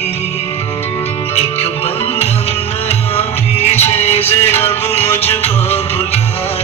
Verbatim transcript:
एक बंधन नया पीछे से अब मुझको